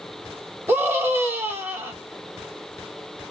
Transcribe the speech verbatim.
(no speech)